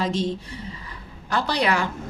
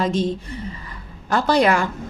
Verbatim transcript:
lagi apa ya